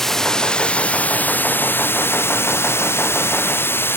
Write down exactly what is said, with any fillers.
(no speech)